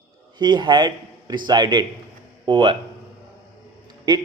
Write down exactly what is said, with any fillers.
he had presided over.